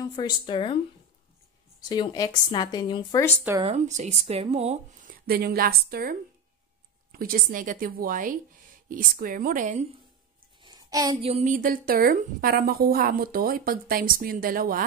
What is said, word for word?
yung first term. So, yung x natin, yung first term, so i-square mo. Then, yung last term, which is negative y, i-square mo rin. And, yung middle term, para makuha mo to, ipag-times mo yung dalawa.